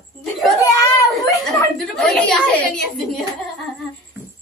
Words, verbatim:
Duduk. Duduk. Duduk.